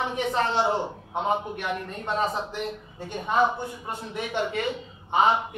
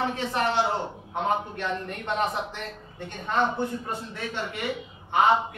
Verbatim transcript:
ज्ञान के सागर हो। हम आपको ज्ञानी नहीं बना सकते, लेकिन हाँ कुछ प्रश्न दे करके आपके